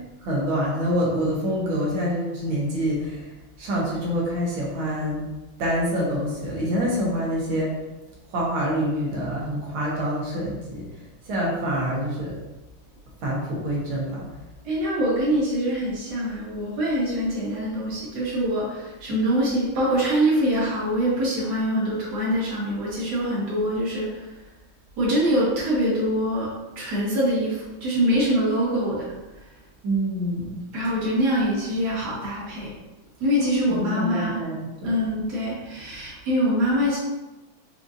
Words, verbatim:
很乱。可能我我的风格，我现在就是年纪上去之后开始喜欢单色东西了。以前很喜欢那些花花绿绿的、很夸张的设计，现在反而就是返璞归真吧。哎，那我跟你其实很像啊，我会很喜欢简单的东西，就是我什么东西，包括穿衣服也好，我也不喜欢有很多图案在上面。我其实有很多，就是我真的有特别多纯色的衣服，就是没什么 logo 的，嗯，然后我觉得那样也其实也好搭配，因为其实我妈妈，嗯，对，因为我妈妈